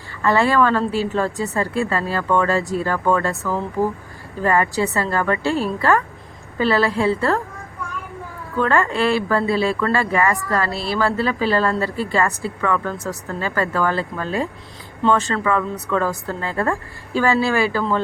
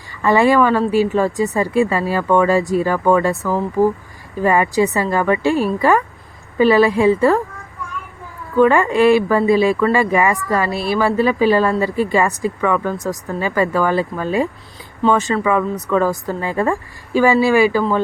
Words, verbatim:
అలాగే మనం దీంట్లో వచ్చేసరికి ధనియా పౌడర్, జీరా పౌడర్, సోంపు ఇవి యాడ్ చేసాం కాబట్టి ఇంకా పిల్లల హెల్త్ కూడా ఏ ఇబ్బంది లేకుండా గ్యాస్ కానీ ఈ మధ్యలో పిల్లలందరికీ గ్యాస్ట్రిక్ ప్రాబ్లమ్స్ వస్తున్నాయి, పెద్దవాళ్ళకి మళ్ళీ మోషన్ ప్రాబ్లమ్స్ కూడా వస్తున్నాయి కదా, ఇవన్నీ వేయటం